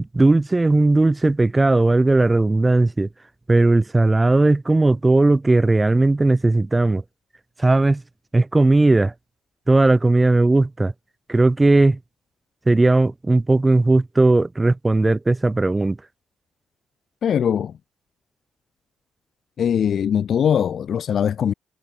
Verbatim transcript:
Dulce es un dulce pecado, valga la redundancia, pero el salado es como todo lo que realmente necesitamos. ¿Sabes? Es comida. Toda la comida me gusta. Creo que sería un un poco injusto responderte esa pregunta. Pero eh, no todo lo salado es comida.